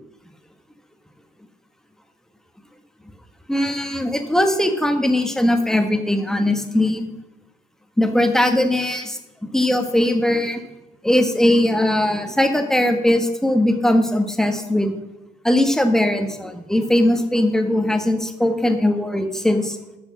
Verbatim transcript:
Hmm, it was a combination of everything, honestly. The protagonist, Theo Favor, is a uh, psychotherapist who becomes obsessed with Alicia Berenson, a famous painter who hasn't spoken a word since